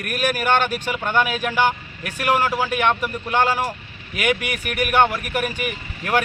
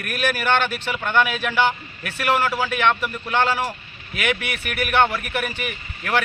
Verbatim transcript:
రీలే నిరాహార దీక్షల ప్రధాన ఎజెండా ఎస్సీలో ఉన్నటువంటి యాభై తొమ్మిది కులాలను ఏబిసిడీలుగా వర్గీకరించి ఎవరి